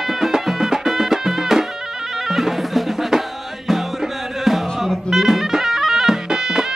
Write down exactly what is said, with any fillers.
(no speech)